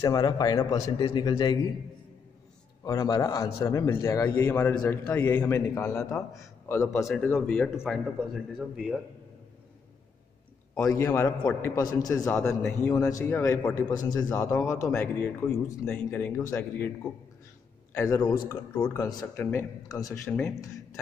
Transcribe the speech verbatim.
इससे हमारा final percentage निकल जाएगी और हमारा आंसर हमें मिल जाएगा। यही हमारा रिजल्ट था, यही हमें निकालना था। और the percentage of weird to find the percentage of wear, और ये हमारा चालीस परसेंट से ज़्यादा नहीं होना चाहिए। अगर ये चालीस परसेंट से ज़्यादा होगा तो हम एग्रीगेट को यूज़ नहीं करेंगे, उस एग्रीगेट को as a rose road construction में कंस्ट्रक्शन में